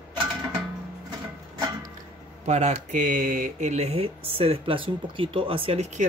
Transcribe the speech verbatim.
para que el eje se desplace un poquito hacia la izquierda.